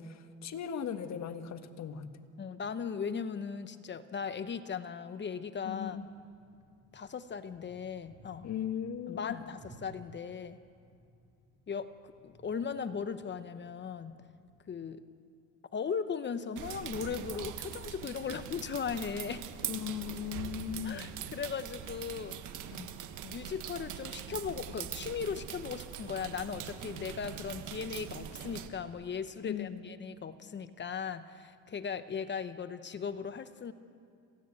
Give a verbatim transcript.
취미로 하는 애들 많이 가르쳤던 것 같아. 어, 나는 왜냐면은 진짜 나 애기 있잖아. 우리 애기가 음. 다섯 살인데 어, 음. 만 다섯 살인데 여, 얼마나 뭐를 좋아하냐면 그 거울 보면서 막 노래 부르고 표정 짓고 이런 걸 너무 좋아해. 음. 그래가지고 뮤지컬을 좀 시켜보고 그 취미로 시켜보고 싶은 거야. 나는 어차피 내가 그런 디엔에이가 없으니까 뭐 예술에 대한 음. 디엔에이가 없으니까 걔가 얘가 이거를 직업으로 할 수